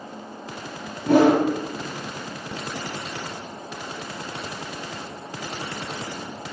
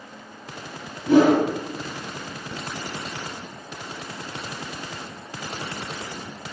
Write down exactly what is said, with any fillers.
(no speech)